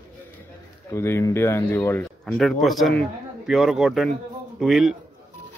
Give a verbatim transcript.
to the India and the world. one hundred percent pure cotton twill